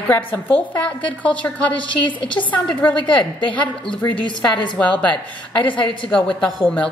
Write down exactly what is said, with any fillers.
Grabbed some full fat Good Culture cottage cheese. It just sounded really good. They had reduced fat as well, but I decided to go with the whole milk